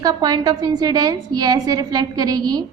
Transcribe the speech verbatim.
का point of incidence ये ऐसे रिफ्लेक्ट करेगी,